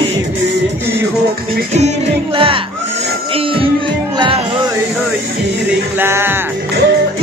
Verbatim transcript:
y hộp y riêng là y riêng là hơi hơi y riêng là